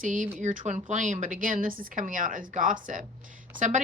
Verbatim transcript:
your twin flame, but again, this is coming out as gossip. Somebody